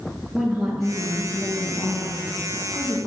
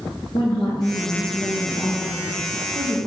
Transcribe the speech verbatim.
One hot evening, late in August, I was